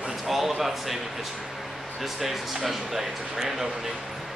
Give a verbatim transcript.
It's all about saving history. This day is a special day. It's a grand opening.